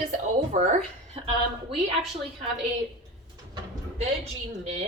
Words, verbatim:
is over. Um, we actually have a veggie mix.